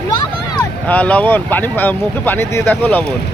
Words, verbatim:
হ্যাঁ লবণ, পানি মুখে পানি দিয়ে দেখো লবণ।